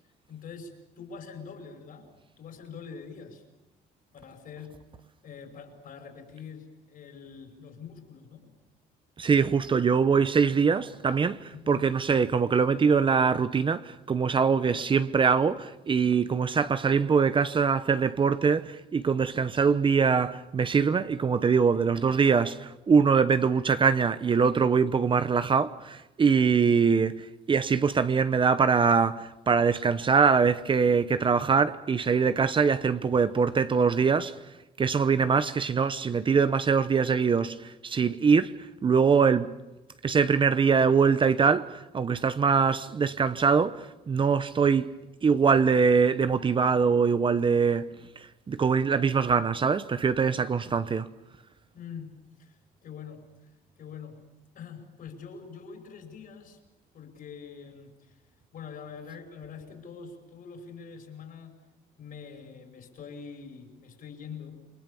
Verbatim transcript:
Entonces, tú vas el doble, ¿verdad? Tú vas el doble de días para hacer, eh, para, para repetir el, los músculos, ¿no? Sí, justo, yo voy seis días también, porque no sé, como que lo he metido en la rutina, como es algo que siempre hago, y como es para salir un poco de casa, hacer deporte, y con descansar un día me sirve, y como te digo, de los dos días, uno le meto mucha caña y el otro voy un poco más relajado, y, y así pues también me da para, para descansar a la vez que, que trabajar y salir de casa y hacer un poco de deporte todos los días, que eso me viene más, que si no, si me tiro demasiados días seguidos sin ir, luego el, ese primer día de vuelta y tal, aunque estás más descansado, no estoy igual de, de motivado, igual de, de con las mismas ganas, ¿sabes? Prefiero tener esa constancia. Mm, qué bueno, qué bueno. Pues yo, yo voy tres días porque, bueno, la verdad, la verdad es que todos, todos los fines de semana me, me, estoy, me estoy yendo